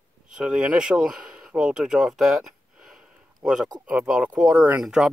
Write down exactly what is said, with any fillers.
So the initial voltage off that was a, about a quarter, and the drop